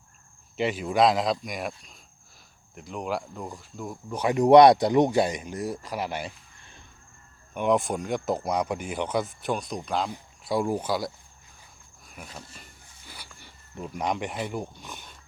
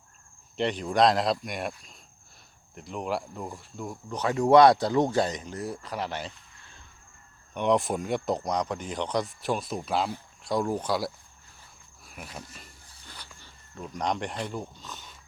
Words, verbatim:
แก้หิวได้นะครับเนี่ยครับติดลูกแล้วดูดูดูคอยดูว่าจะลูกใหญ่หรือขนาดไหนเพราะว่าฝนก็ตกมาพอดีเขาก็ช่วงสูบน้ำเข้าลูกเขาแล้วนะครับดูดน้ำไปให้ลูก